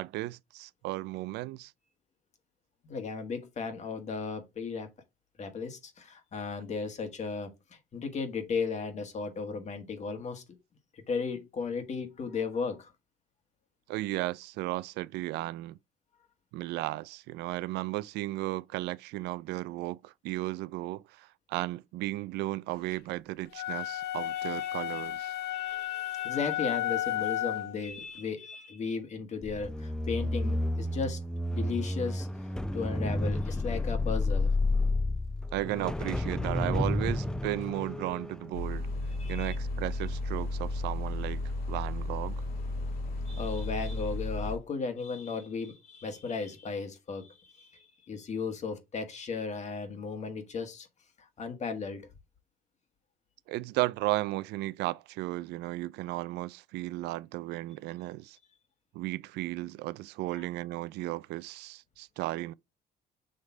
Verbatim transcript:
artists or moments? Like I'm a big fan of the pre-rappelists. Uh, there's such a intricate detail and a sort of romantic, almost literary quality to their work. Oh yes, Rossetti and Millas. You know, I remember seeing a collection of their work years ago and being blown away by the richness of their colors. Exactly, and the symbolism they we- weave into their painting is just delicious to unravel. It's like a puzzle. I can appreciate that. I've always been more drawn to the bold, you know, expressive strokes of someone like Van Gogh. Oh, Van Gogh, uh, how could anyone not be mesmerized by his work? His use of texture and movement is just unparalleled. It's that raw emotion he captures, you know, you can almost feel that the wind in his wheat fields or the swirling energy of his starry.